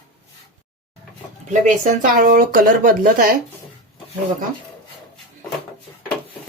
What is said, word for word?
आपल्या बेसनचा हळूहळू कलर बदलत आहे, हे बघा.